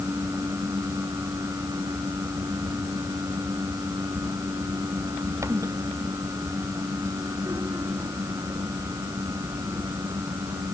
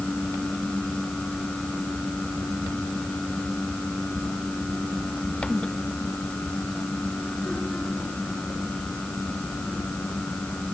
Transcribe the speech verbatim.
(no speech)